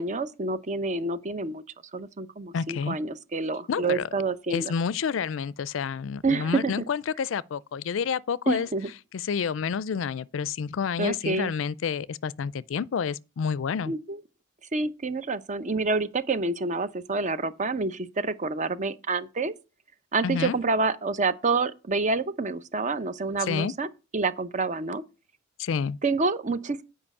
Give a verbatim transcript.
Años, no tiene no tiene mucho, solo son como cinco Okey. años que lo No, lo he pero estado es haciendo. mucho realmente, o sea, no no me no encuentro que sea poco. Yo diría poco es, qué sé yo, menos de un año, pero cinco años sí, Okey. realmente es bastante tiempo, es muy bueno. Ujú. Sí, tienes razón. Y mira, ahorita que mencionabas eso de la ropa, me hiciste recordarme antes. Antes yo Ujú. compraba, o sea, todo veía algo que me gustaba, no sé, una Sí, blusa y la compraba, ¿no? sí. Tengo muchis